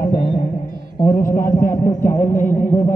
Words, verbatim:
और उस कार्ड पे आपको चावल नहीं